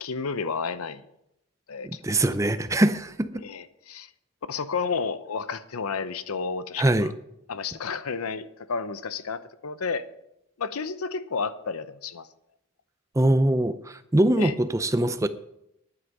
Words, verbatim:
勤務日は会えないので、基本ですよね。えーまあ、そこはもう分かってもらえる人とちょっと、はい。あんまりちょっと関われない、関わるの難しいかなってところで、まあ休日は結構あったりはでもしますね。ああ、どんなこえとしてますか？